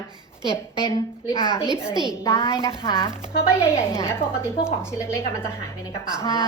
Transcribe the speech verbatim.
เก็บเป็นลิปสติกได้นะคะเพราะใบใหญ่ๆอย่างเงี้ยปกติพวกของชิ้นเล็กๆมันจะหายไปในกระเป๋า